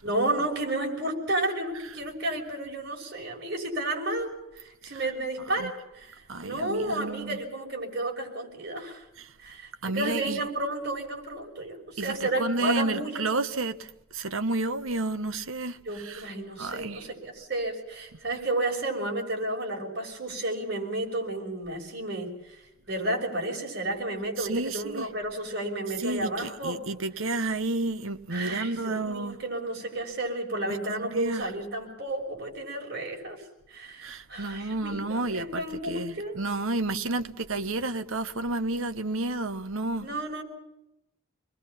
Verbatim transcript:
No, no, ¿qué me va a importar? Yo lo que quiero es que hay, pero yo no sé, amiga, si están armados, si me, me disparan. Ay, no, amiga, amiga, yo como que me quedo acá escondida. Amiga, que vengan y, pronto, vengan pronto, yo no sé. Y si te escondes en el tuyo. Closet, será muy obvio, no sé. Yo, ay, no sé, ay. no sé qué hacer. ¿Sabes qué voy a hacer? Me voy a meter debajo de la ropa sucia y me meto, me, así me... ¿Verdad? ¿Te parece? ¿Será que me meto? Sí, ¿Viste que sí. tengo un ropero sucio ahí y me meto sí, allá abajo? Y, y te quedas ahí mirando... Ay, sí, es que no, no sé qué hacer y por la ventana no puedo salir tampoco porque tiene rejas. No, Ay, amiga, no, y aparte que... ¿Qué? No, imagínate te cayeras de todas formas, amiga, qué miedo, no. No, no,